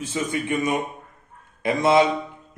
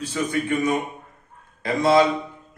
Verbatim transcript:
വിശ്വസിക്കുന്നു. എന്നാൽ